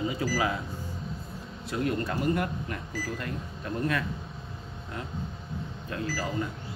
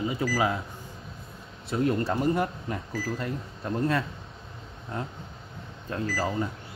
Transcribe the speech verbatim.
Nói chung là sử dụng cảm ứng hết nè, cô chú thấy cảm ứng ha. Đó, chọn nhiệt độ nè,